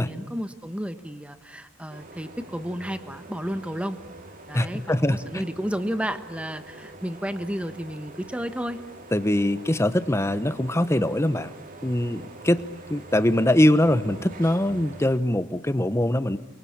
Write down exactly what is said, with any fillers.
biến, có một số người thì, ờ, ờ, thấy pickleball hay quá, bỏ luôn cầu lông. Đấy, còn có một số người thì cũng giống như bạn là mình quen cái gì rồi thì mình cứ chơi thôi. Tại vì cái sở thích mà nó cũng khó thay đổi lắm bạn. Ừm, cái tại vì mình đã yêu nó rồi, mình thích nó chơi một một cái bộ môn đó mình